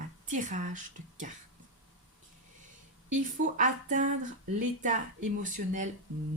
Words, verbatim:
un tirage de cartes. Il faut atteindre l'état émotionnel